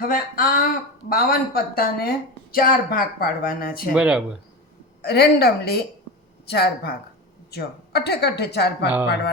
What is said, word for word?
હવે આ બાવન પત્તાને ચાર ભાગ પાડવાના છે. બરાબર. રેન્ડમલી ચાર ભાગ, જો અઠે કઠે ચાર ભાગ પાડવાના.